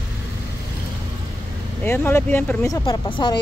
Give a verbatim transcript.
Ellos no le piden permiso para pasar.